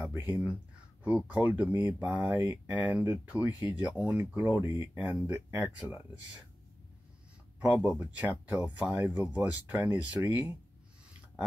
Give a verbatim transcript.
of him who called me by and to his own glory and excellence. Proverbs chapter five, verse twenty-three.